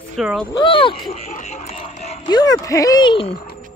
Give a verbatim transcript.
Girl, look! You're a pain!